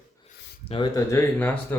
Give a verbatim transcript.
હવે તો જોઈ નાસ્તો